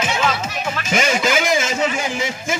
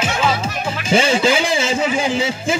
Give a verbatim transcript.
Hey, tolong aja dia listrik.